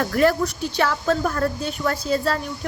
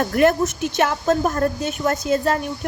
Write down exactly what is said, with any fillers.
सगळ्या गोष्टीची आपण भारत देशवासीय जाणीव